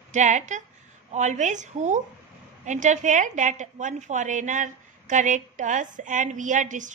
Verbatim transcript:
that always who interfere, that one foreigner correct us and we are destroyed.